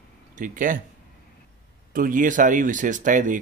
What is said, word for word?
ठीक है, तो ये सारी विशेषताएं देख